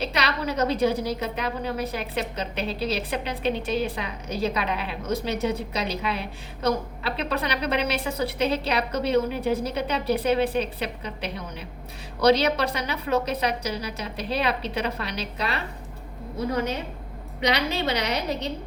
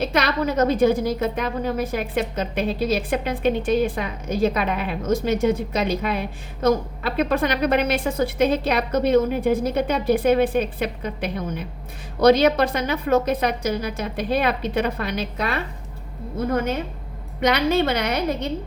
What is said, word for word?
एक तो आप उन्हें कभी जज नहीं करते, आप उन्हें हमेशा एक्सेप्ट करते हैं, क्योंकि एक्सेप्टेंस के नीचे ये सा ये कार्ड आया है, उसमें जज का लिखा है। तो आपके पर्सन आपके बारे में ऐसा सोचते हैं कि आप कभी उन्हें जज नहीं करते, आप जैसे वैसे एक्सेप्ट करते हैं उन्हें। और ये पर्सन ना फ्लो के साथ चलना चाहते हैं, आपकी तरफ आने का उन्होंने प्लान नहीं बनाया है, लेकिन